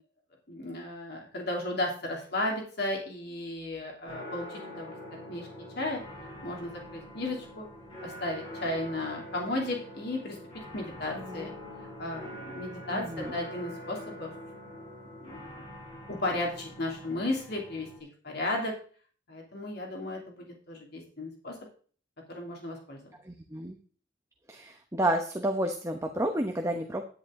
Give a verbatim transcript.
М, а, когда уже удастся расслабиться и, а, получить удовольствие от книжки и чая, можно закрыть книжечку, поставить чай на комодик и приступить к медитации. А, медитация- это Мгм. один из способов упорядочить наши мысли, привести их в порядок. Поэтому, я думаю, это будет тоже действенный способ, которым можно воспользоваться. Мгм. Да, с удовольствием попробую, никогда не проб